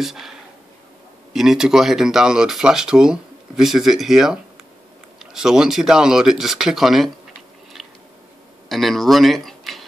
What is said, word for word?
you need to go ahead and download Flash Tool. This is it here. So once you download it, just click on it and then run it.